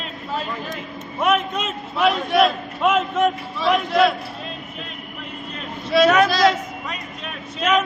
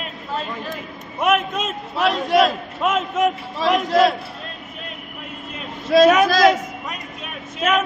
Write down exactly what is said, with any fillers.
Baykurt, Baykurt, Baykurt.